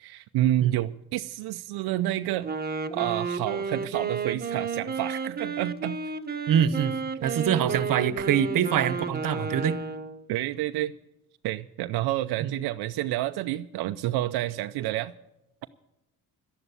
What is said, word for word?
嗯，有一丝丝的那个啊、好很好的回想想法。嗯哼，但是这个好想法也可以被发扬光大嘛，对不对？对对对对，然后可能今嗯。天我们先聊到这里，那我们之后再详细的聊。